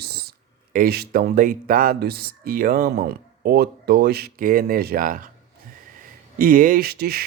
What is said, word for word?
estão deitados e amam o tosquenejar. E estes